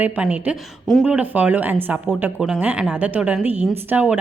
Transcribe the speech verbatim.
Subscribe பண்ணிவிட்டு உங்களோட follow and சப்போர்ட்டை கொடுங்க. அண்ட் அதை தொடர்ந்து இன்ஸ்டாவோட